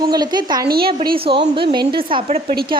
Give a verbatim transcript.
உங்களுக்கு தனியாக இப்படி சோம்பு மென்று சாப்பிட பிடிக்காது.